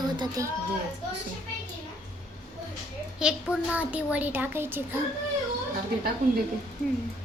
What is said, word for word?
होतं ते एक पूर्ण ती वडी टाकायची का? टाकून देते.